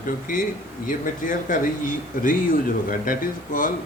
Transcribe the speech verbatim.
क्योंकि ये मटेरियल का री रीयूज होगा, डेट इज कॉल्ड